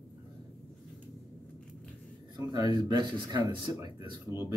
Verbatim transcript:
Sometimes it's best just kind of sit like this for a little bit.